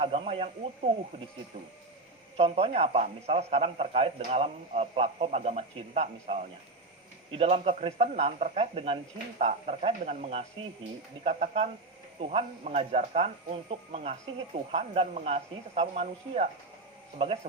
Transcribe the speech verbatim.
agama yang utuh di situ. Contohnya apa? Misalnya sekarang terkait dengan uh, platform agama cinta misalnya. Di dalam kekristenan terkait dengan cinta, terkait dengan mengasihi, dikatakan Tuhan mengajarkan untuk mengasihi Tuhan dan mengasihi sesama manusia sebagai